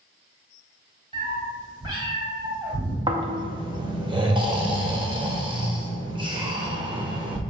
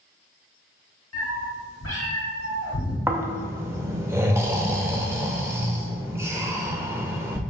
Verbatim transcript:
(no speech)